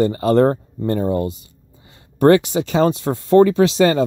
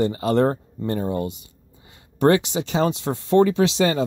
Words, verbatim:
than other minerals. Bricks accounts for forty percent of